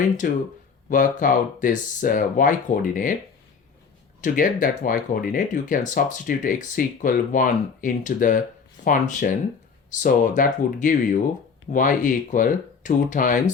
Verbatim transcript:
going to work out this uh, y coordinate. To get that y coordinate, you can substitute x equal one into the function. So that would give you y equal two times